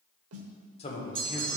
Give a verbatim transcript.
Some of us can't